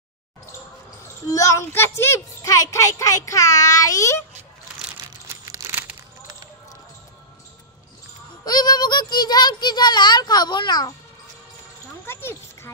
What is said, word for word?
লঙ্কা chips খাই খাই খাই খাই। ওই বাবুকে কি ঝাল কি ঝাল আর খাবো না। লঙ্কা চিপস খাই।